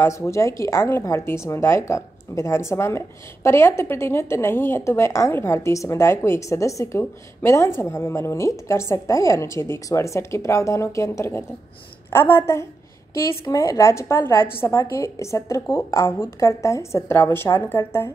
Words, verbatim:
पास हो जाए कि आंग्ल भारतीय समुदाय का विधानसभा में पर्याप्त प्रतिनिधित्व नहीं है तो वह आंग्ल भारतीय समुदाय को एक सदस्य को विधानसभा में मनोनीत कर सकता है। अनुच्छेद एक सौ अड़सठ के प्रावधानों के अंतर्गत है। अब आता है कि इसमें राज्यपाल राज्यसभा के सत्र को आहूत करता है, सत्रावसान करता है।